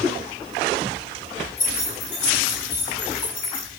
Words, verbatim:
(no speech)